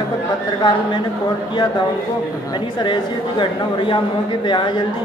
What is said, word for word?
पत्रकार मैंने कॉल किया था उनको, नहीं सर ऐसी ऐसी घटना हो रही है, आप मौके पे आए जल्दी।